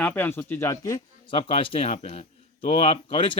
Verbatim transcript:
यहाँ पे अनुसूचित जाति की सब कास्टें यहाँ पे हैं, तो आप कवरेज